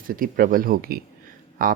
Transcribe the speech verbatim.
स्थिति प्रबल होगी। आप